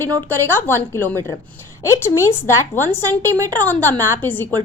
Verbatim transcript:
Denote करेगा one kilometre. It means that one centimeter on the map is equal